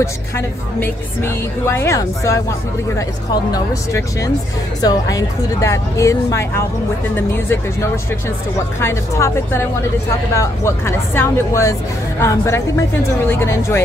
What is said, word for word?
which kind of makes me who I am. So I want people to hear that. It's called No Restrictions. So I included that in my album within the music. There's no restrictions to what kind of topic that I wanted to talk about, what kind of sound it was. Um, but I think my fans are really going to enjoy it.